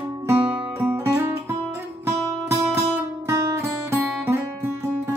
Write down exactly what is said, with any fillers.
(no speech)